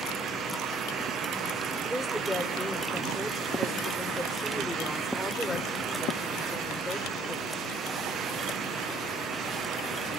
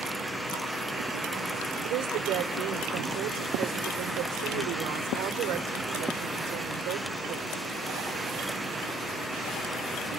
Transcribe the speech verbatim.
Please the dead being captured, places in proximity ones, all directions of the